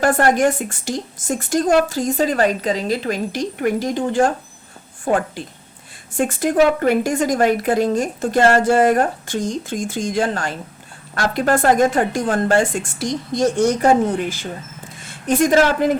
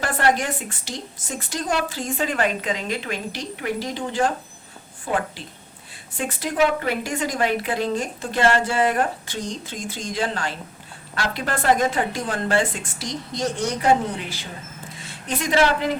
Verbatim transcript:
पास आ गया sixty, sixty को आप थ्री से डिवाइड करेंगे ट्वेंटी, ट्वेंटी टू जा फोर्टी, सिक्सटी को आप ट्वेंटी से डिवाइड करेंगे तो क्या आ जाएगा थ्री, थ्री थ्री जा नाइन, आपके पास आ गया थर्टी वन बाय सिक्सटी। ये ए का न्यू रेशियो है। इसी तरह आपने